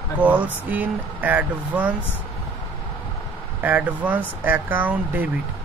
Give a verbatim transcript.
calls in advance advance account debit